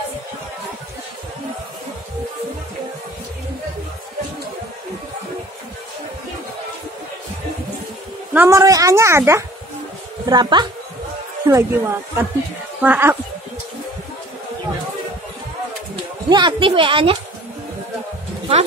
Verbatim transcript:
Nomor W A-nya ada? Berapa? Lagi makan. Maaf. Ini aktif W A-nya? Hah?